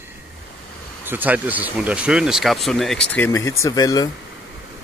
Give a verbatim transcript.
Zurzeit ist es wunderschön. Es gab so eine extreme Hitzewelle.